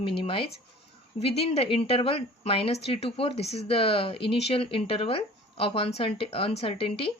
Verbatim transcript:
minimize. Within the interval minus three to four, this is the initial interval of uncertainty.